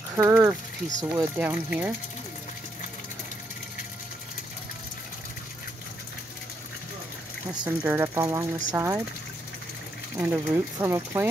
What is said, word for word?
curved piece of wood down here. With some dirt up along the side. And a root from a plant.